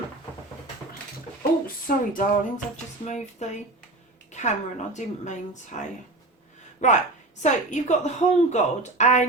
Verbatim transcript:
Oh, sorry, darlings. I've just moved the camera and I didn't mean to. Right. So you've got the horn god and